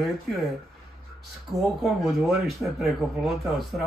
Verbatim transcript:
Letio je skokom u dvorište preko plota od strane.